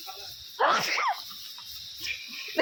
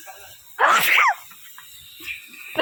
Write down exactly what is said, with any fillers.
(no speech)